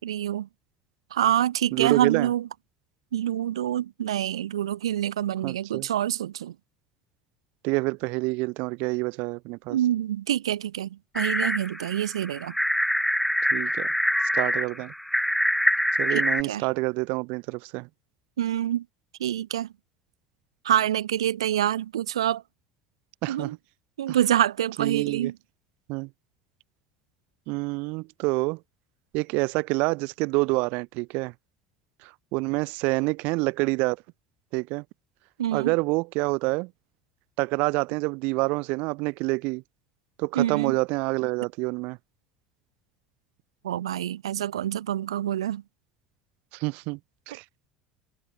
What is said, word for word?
प्रियो। हाँ ठीक है, लूडो हम खेला है? लोग लूडो। नहीं, लूडो खेलने का मन नहीं है, अच्छा, कुछ और सोचो। ठीक है फिर पहेली खेलते हैं, और क्या ही बचा है अपने पास। हम्म, ठीक है ठीक है, पहेलियां खेलते हैं, ये सही रहेगा। ठीक है, स्टार्ट करते हैं। चलिए मैं ठीक ही है। स्टार्ट कर देता हूँ अपनी तरफ से। हम्म, ठीक है। हारने के लिए तैयार, पूछो आप। बुझाते हैं पहेली। ठीक है। हम्म हम्म, तो एक ऐसा किला जिसके दो द्वार हैं, ठीक है। उनमें सैनिक हैं लकड़ीदार, ठीक है। हम्म। अगर वो क्या होता है, टकरा जाते हैं जब दीवारों से ना अपने किले की, तो खत्म हो हम्म। जाते हैं, आग लग जाती है उनमें। ओ भाई, ऐसा कौन सा बम का गोला है?